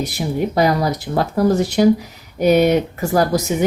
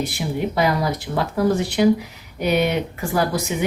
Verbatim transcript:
Şimdi bayanlar için baktığımız için e, kızlar bu sizin